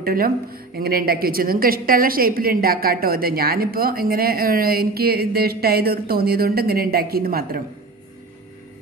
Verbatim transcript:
ും ഇങ്ങനെ ഉണ്ടാക്കി വെച്ചു. നിങ്ങൾക്ക് ഇഷ്ടമുള്ള ഷേപ്പിൽ ഉണ്ടാക്കാം കേട്ടോ. അത് ഞാനിപ്പോൾ ഇങ്ങനെ എനിക്ക് ഇത് ഇഷ്ടമായത് തോന്നിയതുകൊണ്ട് ഇങ്ങനെ ഉണ്ടാക്കിയെന്ന് മാത്രം.